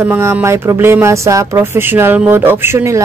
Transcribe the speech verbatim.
Sa mga may problema sa professional mode option nila,